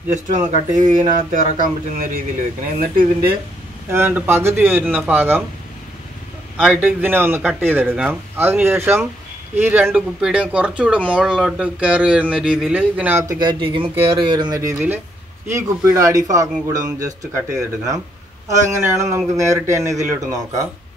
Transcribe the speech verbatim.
Just ഒന്ന് cut ചെയ്ത് ഇതിനകത്ത് ഇറക്കാൻ പറ്റുന്ന രീതിയിൽ വെക്കണം. എന്നിട്ട് ഇതിൻ്റെ ഏതാണ്ട് പകുതി വരുന്ന ഭാഗം ആയിട്ട് ഇതിനെ ഒന്ന് കട്ട് ചെയ്തെടുക്കണം. അതിനുശേഷം ഈ രണ്ട് കുപ്പിയുടെയും കുറച്ചുകൂടെ മുകളിലോട്ട് കയറി വരുന്ന രീതിയിൽ ഇതിനകത്ത് കയറ്റി വയ്ക്കുമ്പോൾ കയറി വരുന്ന രീതിയിൽ ഈ കുപ്പിയുടെ അടിഭാഗം കൂടെ ഒന്ന് ജസ്റ്റ് കട്ട് ചെയ്തെടുക്കണം. അതെങ്ങനെയാണെന്ന് നമുക്ക് നേരിട്ട് തന്നെ ഇതിലോട്ട് നോക്കാം.